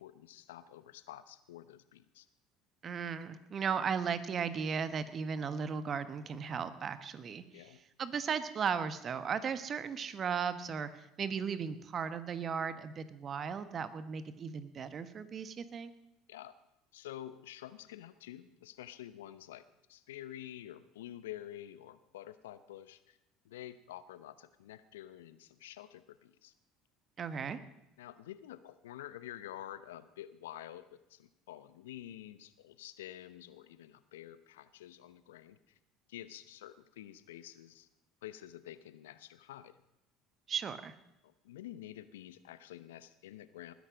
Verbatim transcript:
important stopover spots for those bees. Mm, you know, I like the idea that even a little garden can help, actually. Yeah. Uh, besides flowers, though, are there certain shrubs or maybe leaving part of the yard a bit wild that would make it even better for bees, you think? Yeah. So shrubs can help too, especially ones like sperry or blueberry or butterfly bush. They offer lots of nectar and some shelter for bees. Okay. Now, leaving a corner of your yard a bit wild with some fallen leaves, old stems, or even a bare patches on the ground gives certain bees bases places that they can nest or hide. Sure. Many native bees actually nest in the ground